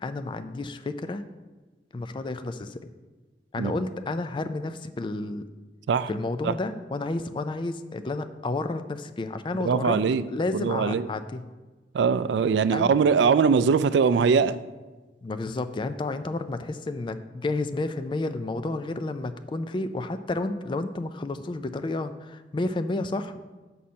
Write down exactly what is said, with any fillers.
انا ما عنديش فكره المشروع ده يخلص ازاي. انا مم. قلت انا هرمي نفسي في ال... في صح الموضوع صح ده، وانا عايز وانا عايز اللي انا اورط نفسي فيه عشان لو برافو اتورطت عليك لازم برافو أع- عليك. اعديه. اه اه يعني هل عمر عمر ما الظروف هتبقى مهيئة. ما بالظبط، يعني انت انت عمرك ما تحس انك جاهز مية في المية للموضوع غير لما تكون فيه، وحتى لو انت لو انت ما خلصتوش بطريقه مية في المية صح،